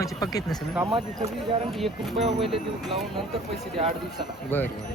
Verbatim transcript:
पक्केत नसेल कामाची सगळी गॅरंटी एक रुपया वहिले देऊ लावून नंतर पैसे द्या आठ दिवसाला. बरं